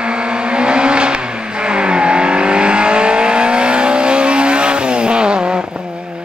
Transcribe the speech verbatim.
(no speech)